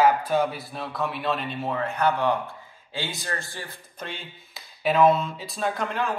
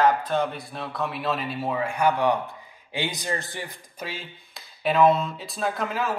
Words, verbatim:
laptop is not coming on anymore. I have a Acer Swift three and um it's not coming on.